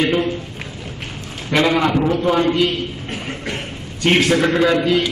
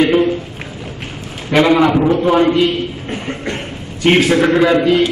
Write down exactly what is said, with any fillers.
తెలంగాణ ప్రభుత్వానికి chief secretary గారికి